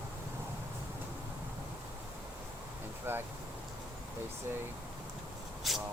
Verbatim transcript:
In fact, they say, well,